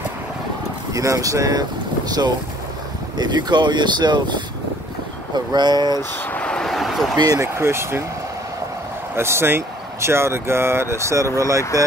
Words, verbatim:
You know what I'm saying? So if you call yourself harassed for being a Christian, a saint, child of God, et cetera like that,